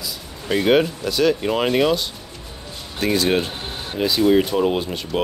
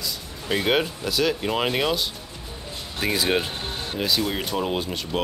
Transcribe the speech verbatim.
Are you good? That's it? You don't want anything else? I think he's good. Let's see what your total was, Mister Bo.